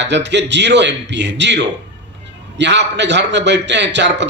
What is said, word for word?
राजद के zero MP हैं, zero. यहाँ अपने घर में बैठते हैं, चार